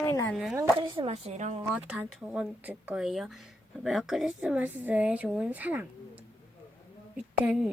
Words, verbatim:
사랑이 나누는 크리스마스 이런 거 다 적어줄 거예요. 봐봐요. 크리스마스에 좋은 사랑. 밑에는